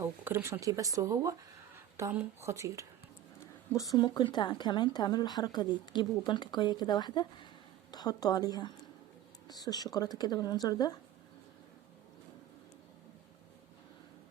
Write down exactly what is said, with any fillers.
او كريم شانتيه بس، وهو طعمه خطير. بصوا ممكن تع... كمان تعملوا الحركه دي، تجيبوا بنكايه كده واحده تحطوا عليها صوص الشوكولاته كده بالمنظر ده،